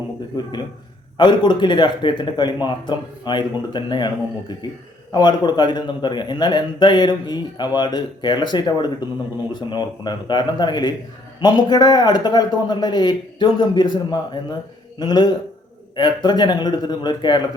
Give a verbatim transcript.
മമ്മൂക്കയ്ക്ക് ഒരിക്കലും അവർ കൊടുക്കില്ല. രാഷ്ട്രീയത്തിൻ്റെ കളി മാത്രം ആയതുകൊണ്ട് തന്നെയാണ് മമ്മൂക്കയ്ക്ക് അവാർഡ് കൊടുക്കാതിരുന്നത് നമുക്കറിയാം. എന്നാൽ എന്തായാലും ഈ അവാർഡ് കേരള സ്റ്റേറ്റ് അവാർഡ് കിട്ടുന്നത് നമുക്ക് നൂറ് ശതമാനം ഉറപ്പുണ്ടായിരുന്നു. കാരണം എന്താണെങ്കിൽ മമ്മൂക്കയുടെ അടുത്ത കാലത്ത് വന്നിട്ടുള്ള ഏറ്റവും ഗംഭീര സിനിമ എന്ന് നിങ്ങൾ എത്ര ജനങ്ങൾ എടുത്തിട്ട് നമ്മുടെ കേരളത്തിൽ